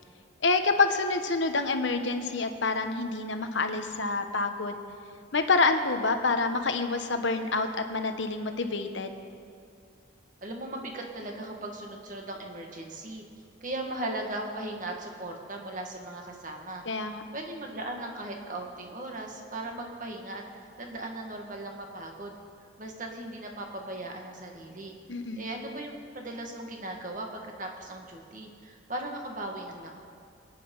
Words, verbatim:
Eh, kapag sunod-sunod ang emergency at parang hindi na makaalis sa pagod, may paraan po ba para makaiwas sa burnout at manatiling motivated? Alam mo mabigat talaga kapag sunod-sunod ang emergency. Kaya mahalaga ang pahinga at suporta mula sa mga kasama. Kaya nga. Pwede maglaan ng kahit kaunting oras para magpahinga at tandaan na normal lang mapagod. Basta't hindi napapabayaan ang sarili. Eh Mm-mm. ano ba yung madalas mong ginagawa pagkatapos ng duty? Para makabawi ang lakas?